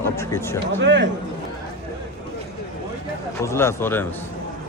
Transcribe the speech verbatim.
olib chiqib ketishadi. O'zlar so'raymiz.